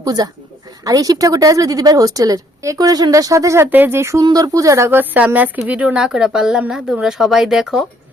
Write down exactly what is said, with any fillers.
পূজা। আর এই শিব ঠাকুরটা আসলে দিদিভাইয়ের হোস্টেলের। ডেকোরেশনটার সাথে সাথে যে সুন্দর পূজাটা করছে আমি আজকে ভিডিও না করে পারলাম না, তোমরা সবাই দেখো।